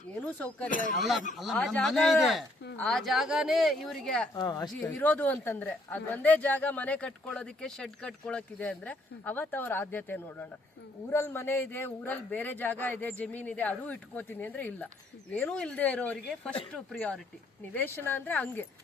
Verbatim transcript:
ಏನೂ ಸೌಕರ್ಯ ಇಲ್ಲ. ಆ ಜಾಗ ಆ ಜಾಗನೇ ಇವರಿಗೆ ಇರೋದು ಅಂತಂದ್ರೆ ಅದೊಂದೇ ಜಾಗ ಮನೆ ಕಟ್ಕೊಳ್ಳೋದಕ್ಕೆ ಶೆಡ್ ಕಟ್ಕೊಳಕ್ಕಿದೆ ಅಂದ್ರೆ ಅವತ್ ಅವ್ರ ಆದ್ಯತೆ ನೋಡೋಣ. ಊರಲ್ಲಿ ಮನೆ ಇದೆ, ಊರಲ್ಲಿ ಬೇರೆ ಜಾಗ ಇದೆ, ಜಮೀನ್ ಇದೆ, ಅದು ಇಟ್ಕೋತೀನಿ ಅಂದ್ರೆ ಇಲ್ಲ. ಏನೂ ಇಲ್ಲದೆ ಇರೋರಿಗೆ ಫಸ್ಟ್ ಪ್ರಿಯಾರಿಟಿ. ನಿವೇಶನ ಅಂದ್ರೆ ಹಂಗೆ